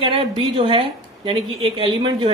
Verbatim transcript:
कह रहा है बी जो है यानी कि एक एलिमेंट जो है